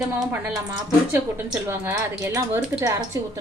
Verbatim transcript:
விதமாகவும் பண்ணலாமா, பொரிச்ச கூட்டுன்னு சொல்லுவாங்க. அதுக்கு எல்லாம் வறுத்துட்டு அரைச்சி ஊற்றணும்.